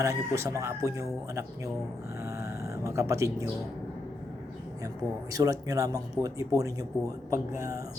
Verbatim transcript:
nyo po sa mga apo nyo, anak nyo, uh, mga kapatid nyo. Yan po, isulat nyo lamang po at ipunin nyo po. Pag uh,